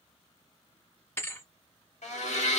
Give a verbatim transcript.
(no speech)